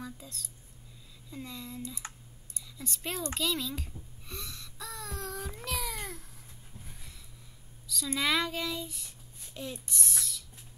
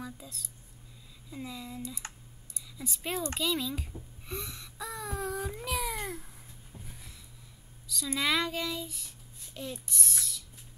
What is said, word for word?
want this. And then Unspeakable Gaming. Oh no! So now, guys, it's